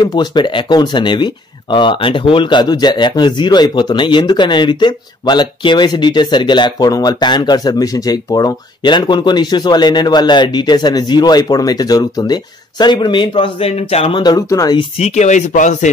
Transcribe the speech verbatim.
Post paid accounts అనేవి అంటే whole కాదు జీరో అయిపోతున్నాయి. ఎందుకని అడిగితే వాళ్ళ కేవైసీ డీటెయిల్స్ సరిగ్గా లేకపోవడం, వాళ్ళ పాన్ కార్డ్ సబ్మిషన్ చేయకపోవడం, ఇలాంటి కొన్ని కొన్ని ఇష్యూస్ వల్ల ఏంటంటే వాళ్ళ డీటెయిల్స్ అనేది జీరో అయిపోవడం అయితే జరుగుతుంది. సరే ఇప్పుడు మెయిన్ ప్రాసెస్ ఏంటంటే చాలా మంది అడుగుతున్నారు ఈ సీకేవైసీ ప్రాసెస్